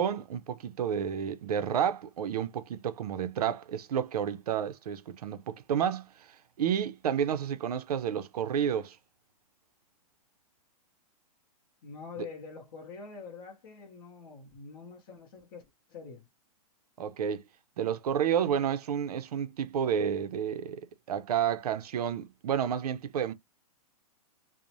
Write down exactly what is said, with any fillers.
un poquito de, de rap y un poquito como de trap. Es lo que ahorita estoy escuchando un poquito más. Y también no sé si conozcas de los corridos. No, de, de los corridos de verdad que no, no me sé, no sé qué sería. Ok, de los corridos, bueno, es un, es un tipo de, de acá canción, bueno, más bien tipo de